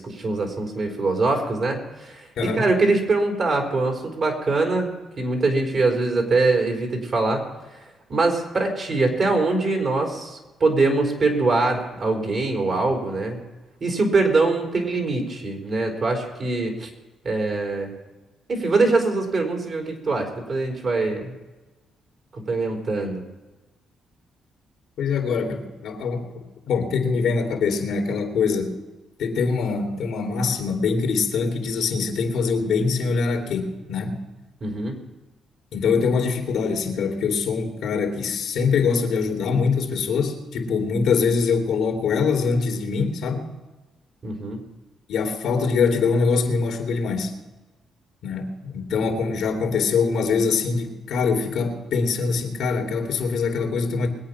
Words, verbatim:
discutir uns assuntos meio filosóficos, né? E, cara, eu queria te perguntar, pô, é um assunto bacana, que muita gente às vezes até evita de falar, mas pra ti, até onde nós podemos perdoar alguém ou algo, né? E se o perdão tem limite, né? Tu acha que... é, Enfim, vou deixar essas duas perguntas e ver o que que tu acha, depois a gente vai complementando. Pois é, agora, cara. A- a- Bom, o que que me vem na cabeça, né? Aquela coisa. Tem, tem uma, tem uma máxima bem cristã que diz assim: você tem que fazer o bem sem olhar a quem, né? Uhum, Então eu tenho uma dificuldade, assim, cara, porque eu sou um cara que sempre gosta de ajudar muitas pessoas. Tipo, muitas vezes eu coloco elas antes de mim, sabe? uhum, E a falta de gratidão é um negócio que me machuca demais, né? Então acon- já aconteceu algumas vezes assim de, cara, eu ficar pensando assim, cara, aquela pessoa fez aquela coisa, eu tenho uma